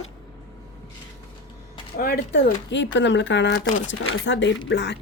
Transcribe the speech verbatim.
അടുത്ത നോക്കി ഇപ്പം നമ്മൾ കാണാത്ത കുറച്ച് കളേഴ്സ്. അതേ ബ്ലാക്ക്